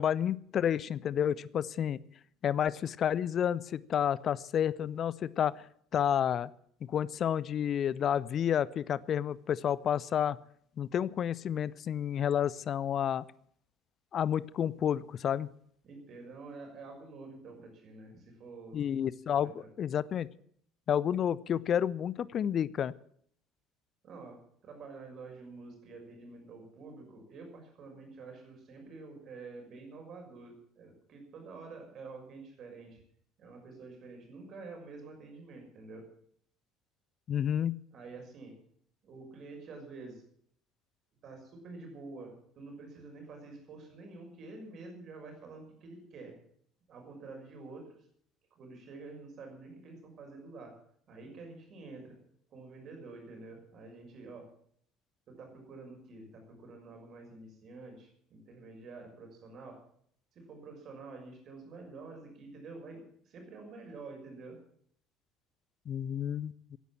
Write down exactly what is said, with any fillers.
trabalho em trecho, entendeu? Tipo assim, é mais fiscalizando se tá, tá certo ou não, se tá, tá em condição de da via ficar perma, o pessoal passar, não tem um conhecimento assim, em relação a, a muito com o público, sabe? Entendo, não, é, é algo novo então pra ti, né? Se for E isso, é algo, verdade. exatamente, é algo novo que eu quero muito aprender, cara. Não, trabalhar em loja de música e atendimento ao público, eu particularmente acho sempre é, bem inovador, é, porque toda hora é alguém diferente, é uma pessoa diferente, nunca é o mesmo atendimento, entendeu? Uhum, Aí assim, o cliente às vezes tá super de boa, tu não precisa nem fazer esforço nenhum, que ele mesmo já vai falando o que que ele quer. Ao contrário de outros, que quando chega eles não sabem nem o que que eles estão fazendo lá. Aí que a gente entra como vendedor, entendeu? Aí a gente, ó, tu tá procurando o quê? Tá procurando algo mais iniciante, intermediário, profissional? Se for profissional, a gente tem os melhores aqui, entendeu? Vai, sempre é o melhor, entendeu? uhum.